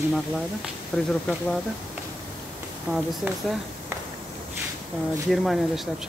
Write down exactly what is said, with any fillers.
nima qiladi? Frezirovka qiladi. Ha, bu esa Germaniyada ishlab